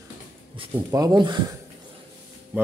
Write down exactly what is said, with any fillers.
З компавом.